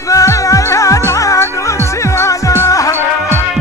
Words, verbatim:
(no speech)